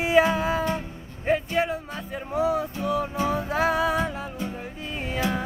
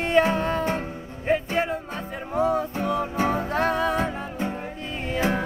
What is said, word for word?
El cielo es más hermoso, nos da la luz del día.